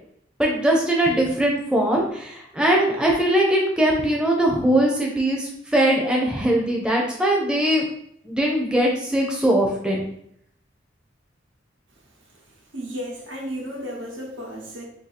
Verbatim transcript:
but just in a different form. And I feel like it kept, you know, the whole cities fed and healthy. That's why they didn't get sick so often. Yes, and you know, there was a person